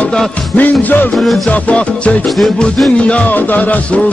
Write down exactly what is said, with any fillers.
Min cövrü cafa çekti bu dünyada Resul